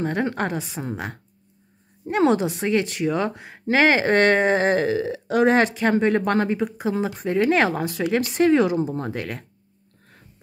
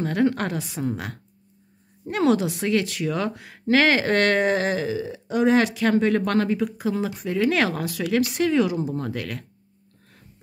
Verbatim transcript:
Onların arasında. Ne modası geçiyor, ne e, örerken böyle bana bir bıkkınlık veriyor. Ne yalan söyleyeyim, seviyorum bu modeli.